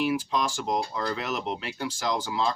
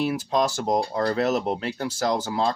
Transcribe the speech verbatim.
means possible are available. Make themselves a mock